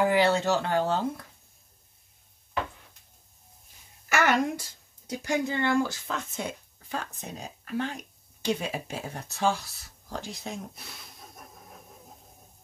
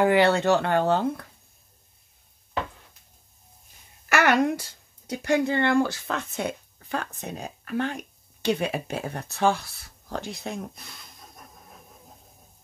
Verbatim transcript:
I really don't know how long. And depending on how much fat it, fat's in it, I might give it a bit of a toss. What do you think?